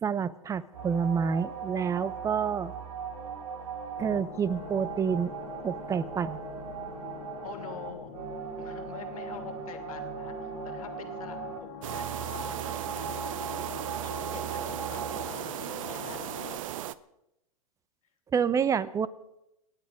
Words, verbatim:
สลัดผักผลไม้แล้วก็เธอกินโปรตีนอกไก่ปั่นโอโนไม่ไม่เอาอกไก่ปั่นนะแต่ถ้าเป็นสลัดอกเธอไม่อยากอ้วน